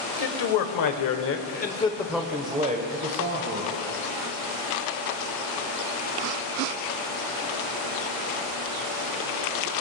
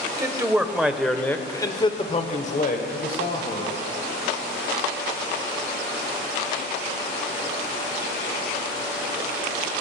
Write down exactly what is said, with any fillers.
Get to work, my dear Nick, and fit the pumpkin's leg to the floorboard.